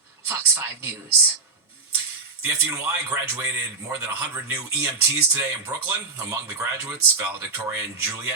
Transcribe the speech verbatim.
Fox five News. The F D N Y graduated more than one hundred new E M Ts today in Brooklyn. Among the graduates, valedictorian Juliet